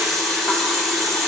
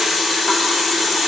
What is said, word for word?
(no speech)